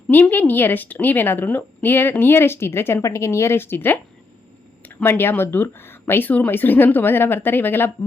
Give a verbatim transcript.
ನಿಮಗೆ ನಿಯರೆಸ್ಟ್ ನೀವೇನಾದ್ರೂ near nearest ಇದ್ದರೆ ಚನ್ನಪಟ್ಟಣಕ್ಕೆ ನಿಯರೆಸ್ಟ್ ಇದ್ದರೆ ಮಂಡ್ಯ, ಮದ್ದೂರು, ಮೈಸೂರು ಮೈಸೂರಿಂದ ತುಂಬ ಜನ ಬರ್ತಾರೆ. ಇವಾಗೆಲ್ಲ